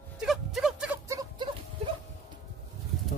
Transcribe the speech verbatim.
찍어 찍어 찍어 찍어 찍어 찍어.